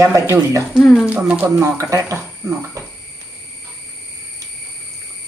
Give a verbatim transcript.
ചെയ്യാൻ പറ്റൂല്ലോ. നമുക്കൊന്ന് നോക്കട്ടെ കേട്ടോ, നോക്കാം.